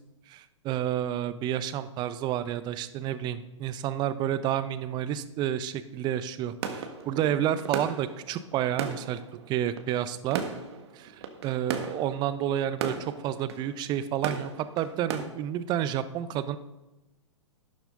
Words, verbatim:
eee, bir yaşam tarzı var ya da işte ne bileyim insanlar böyle daha minimalist eee, şekilde yaşıyor. Burada evler falan da küçük bayağı mesela Türkiye'ye kıyasla. Eee, ondan dolayı yani böyle çok fazla büyük şey falan yok. Hatta bir tane ünlü bir tane Japon kadın